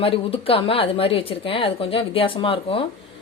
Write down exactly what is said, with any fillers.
மாதிரி உதுக்காம அது மாதிரி வச்சிருக்கேன். அது கொஞ்சம் வித்தியாசமா இருக்கும்.